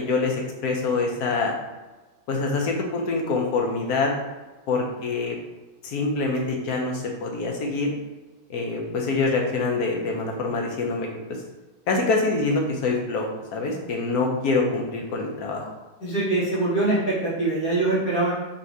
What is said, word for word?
yo les expreso esa, pues, hasta cierto punto inconformidad, porque simplemente ya no se podía seguir, eh, pues ellos reaccionan de de mala forma diciéndome que, pues, casi, casi diciendo que soy flojo, ¿sabes? Que no quiero cumplir con el trabajo. Dice que se volvió una expectativa, ya ellos esperaban